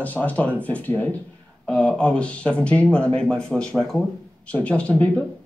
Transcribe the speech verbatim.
So I started in fifty-eight. Uh, I was seventeen when I made my first record. So Justin Bieber,